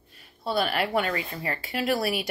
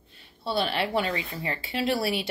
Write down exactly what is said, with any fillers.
Hold on, I want to read from here. Kundalini